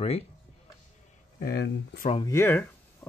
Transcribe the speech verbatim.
and from here